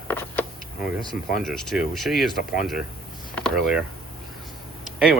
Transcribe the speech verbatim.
Oh, we got some plungers too. We should have used a plunger earlier. Anyway.